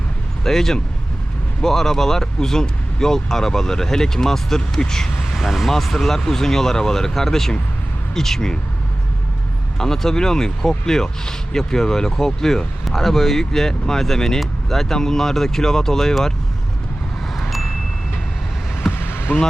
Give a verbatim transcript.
Dayıcım, bu arabalar uzun yol arabaları. Hele ki Master üç. Yani Master'lar uzun yol arabaları. Kardeşim içmiyor. Anlatabiliyor muyum? Kokluyor. Yapıyor böyle, kokluyor. Arabaya yükle malzemeni. Zaten bunlarda da kilowatt olayı var. Bunlar